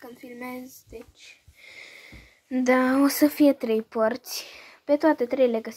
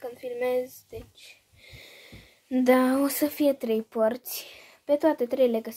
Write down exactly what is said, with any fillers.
când filmez, deci da, o să fie trei părți. Pe toate trei le găsiți